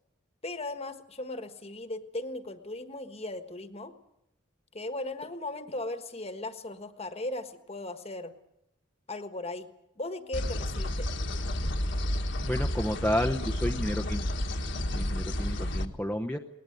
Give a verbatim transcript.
Pero además yo me recibí de técnico en turismo y guía de turismo, que bueno, en algún momento a ver si enlazo las dos carreras y puedo hacer algo por ahí. ¿Vos de qué te recibiste? Bueno, como tal, yo soy ingeniero químico. Soy ingeniero químico aquí en Colombia.